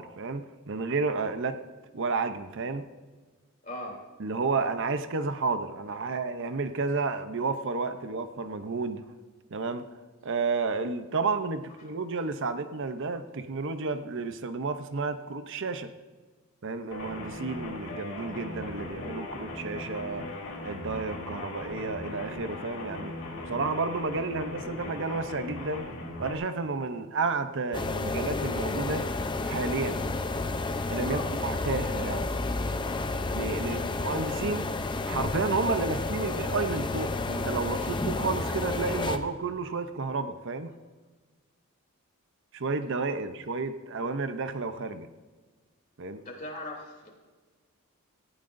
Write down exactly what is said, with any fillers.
فاهم، من غير لا ولا عجن، فاهم. اه اللي هو انا عايز كذا حاضر، انا هعمل كذا، بيوفر وقت بيوفر مجهود. تمام. آه طبعا من التكنولوجيا اللي ساعدتنا لده التكنولوجيا اللي بيستخدموها في صناعه كروت الشاشه، فاهم. المهندسين الجامدين جدا اللي بيعملوا كروت شاشه، الداير الكهربائيه الى اخره، فاهم. يعني بصراحه برضو مجال الهندسه ده مجال واسع جدا، وانا شايف انه من اعتى المجالات الموجوده حاليا اذا كانت معتاه. يعني المهندسين حرفيا هم اللي ماسكين البي اي من فوق، انت لو بصيت خالص كده هتلاقي الموضوع كله شويه كهرباء، فاهم، شويه دوائر، شويه اوامر داخله وخارجه، فاهم. انت تعرف